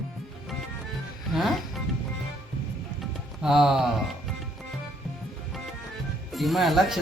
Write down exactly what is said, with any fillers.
হ্যাঁ हा ती माझ्या लक्षात